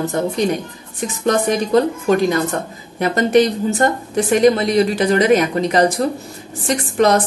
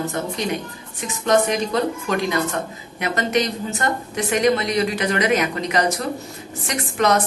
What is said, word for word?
आउँछ हो कि नै six plus at equal fourteen आउँछ यहाँ पनि त्यही हुन्छ त्यसैले मैले यो दुईटा जोडेर यहाँको निकाल्छु सिक्स प्लस